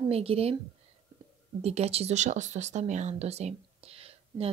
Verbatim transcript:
میگیریم دیگه چیزوش استوستا میاندازیم.